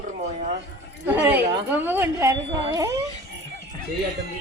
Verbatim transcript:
గమ్ముకుంటారు సరే.